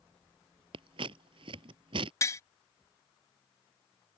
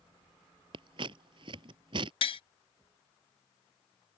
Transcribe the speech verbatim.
(no speech)